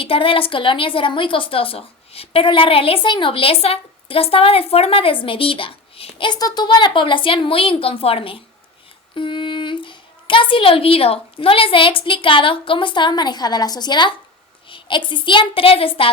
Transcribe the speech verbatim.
militar de las colonias era muy costoso, pero la realeza y nobleza gastaba de forma desmedida. Esto tuvo a la población muy inconforme. Mm, casi lo olvido, no les he explicado cómo estaba manejada la sociedad. Existían tres estados.